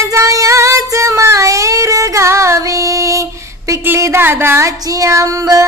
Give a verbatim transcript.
जायाच माहेर गावी, पिकली दादाची आंब